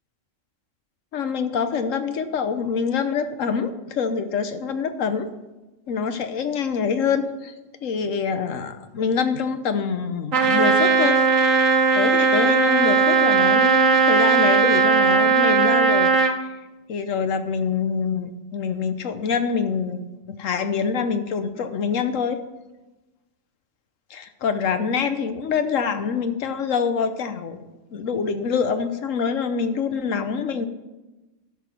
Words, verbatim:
Ờ, mình có phải ngâm chứ cậu, mình ngâm nước ấm, thường thì tớ sẽ ngâm nước ấm, nó sẽ nhanh nhảy hơn. Thì ờ, mình ngâm trong tầm mười phút thôi. Tớ thì tớ ngâm mười phút là nó thời gian đấy đủ cho nó mềm ra rồi. Thì rồi là mình mình mình trộn nhân, mình thái miến ra mình trộn trộn với nhân thôi. Còn rán nem thì cũng đơn giản, mình cho dầu vào chảo đủ định lượng, xong rồi là mình đun nóng, mình